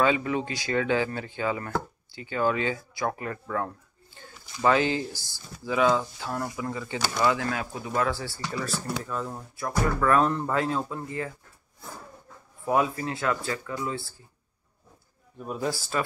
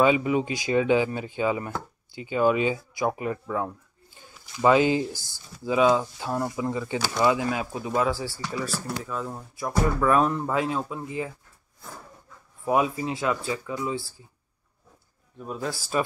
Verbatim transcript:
Royal blue की shade है मेरे ख्याल में, ठीक है, और ये चॉकलेट ब्राउन। भाई ज़रा थान ओपन करके दिखा दें, मैं आपको दोबारा से इसकी कलर स्कीम दिखा दूँगा। चॉकलेट ब्राउन भाई ने ओपन किया है, फॉल फिनिश आप चेक कर लो इसकी, ज़बरदस्त स्टफ